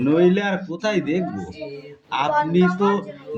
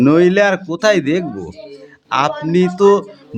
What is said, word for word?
নইলে আর কোথায় দেখবো? আপনি তো